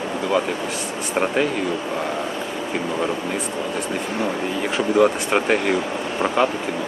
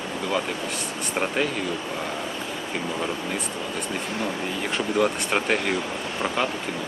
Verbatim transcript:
будувати якусь стратегію фільмовиробництва. Тобто, ну, якщо будувати стратегію прокату кіно,